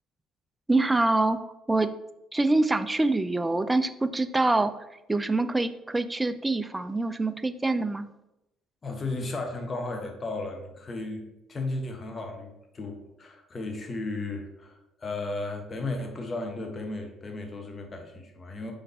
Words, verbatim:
你好，我最近想去旅游，但是不知道有什么可以可以去的地方，你有什么推荐的吗？啊，最近夏天刚好也到了，你可以天气很好，你就可以去呃北美。不知道你对北美北美洲这边感兴趣吗？因为